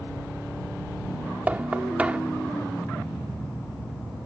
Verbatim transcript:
(no speech)